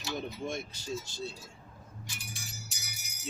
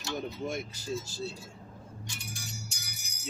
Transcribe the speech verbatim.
where the brake sits in.